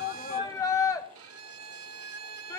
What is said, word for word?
(no speech)